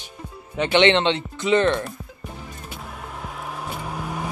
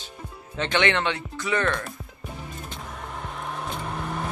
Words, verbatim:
Kijk alleen naar die kleur.